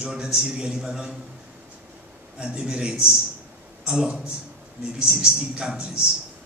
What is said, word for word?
Jordan, Syria, Lebanon, and Emirates. A lot, maybe sixteen countries.